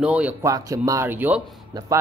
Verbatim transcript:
no ya kwake Mario na